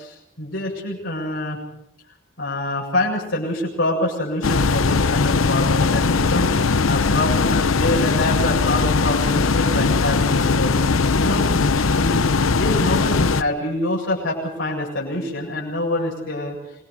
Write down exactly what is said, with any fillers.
they actually uh, uh, find a solution, proper solution for this kind of problem. That is the uh, problem that they enable a problem of using like having so you know, this most of the time you yourself have to find a solution, and no one is uh,